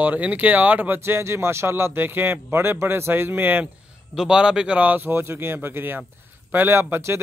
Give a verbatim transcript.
और इनके आठ बच्चे हैं जी माशाल्लाह, देखें बड़े बड़े साइज़ में हैं, दोबारा भी क्रॉस हो चुकी हैं बकरियां। पहले आप बच्चे